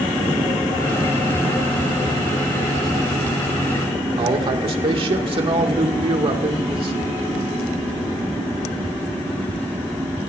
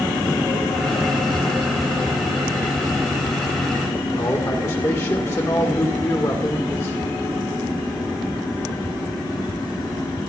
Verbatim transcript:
All hyperspaceships and all nuclear weapons